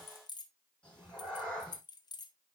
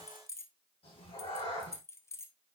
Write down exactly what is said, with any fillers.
(no speech)